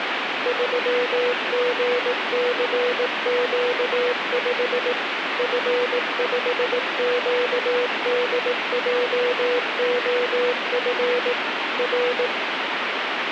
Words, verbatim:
(no speech)